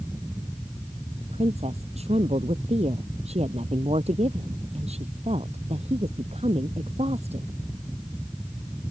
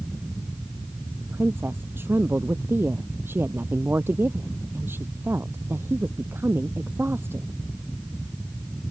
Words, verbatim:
Princess trembled with fear. She had nothing more to give him, and she felt that he was becoming exhausted.